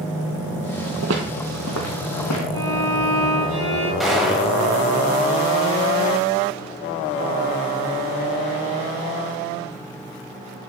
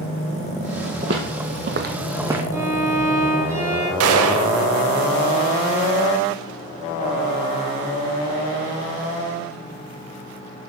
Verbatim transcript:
(no speech)